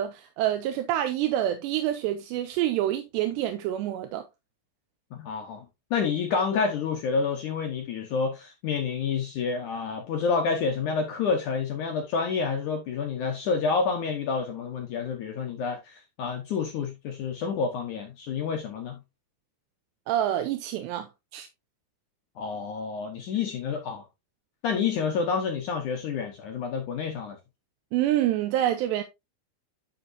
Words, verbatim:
呃，就是大一的第一个学期是有一点点折磨的。好，那你一刚开始入学的时候，是因为你比如说面临一些啊、不知道该选什么样的课程、什么样的专业，还是说比如说你在社交方面遇到了什么问题，还是比如说你在啊、住宿就是生活方面是因为什么呢？呃，疫情啊。哦，你是疫情的时候哦，那你疫情的时候，当时你上学是远程是吧？在国内上的。嗯，在这边